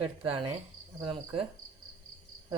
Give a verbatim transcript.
എടുത്തതാണ്. അപ്പോൾ നമുക്ക്